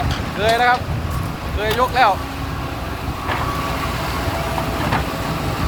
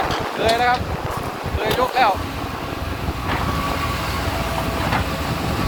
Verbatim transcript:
เลยนะครับเลยยกแล้ว